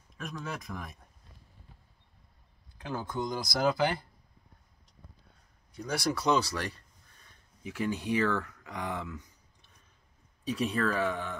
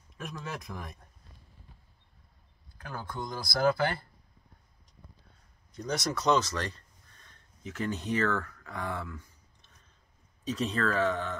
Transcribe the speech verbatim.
There's my bed for the night. Kind of a cool little setup, eh? If you listen closely, you can hear um, you can hear a,